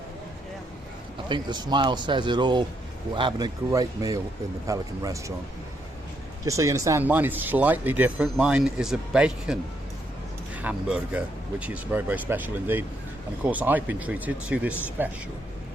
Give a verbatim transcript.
I think the smile says it all. We're having a great meal in the Pelican restaurant. Just so you understand, mine is slightly different. Mine is a bacon hamburger, which is very, very special indeed. And of course, I've been treated to this special